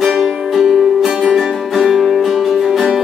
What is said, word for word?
(no speech)